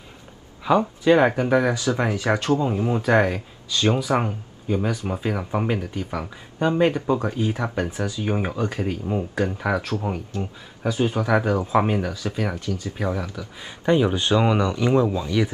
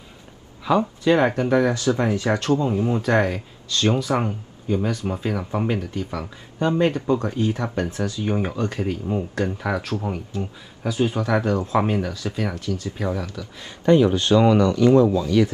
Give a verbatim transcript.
好，接下来跟大家示范一下触碰萤幕在使用上有没有什么非常方便的地方。那 MateBook 一它本身是拥有 二 K 的萤幕跟它的触碰萤幕，那所以说它的画面呢是非常精致漂亮的。但有的时候呢，因为网页的